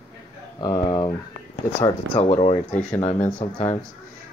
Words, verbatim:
Um, it's hard to tell what orientation I'm in sometimes.